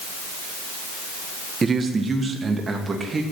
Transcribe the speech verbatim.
It is the use and application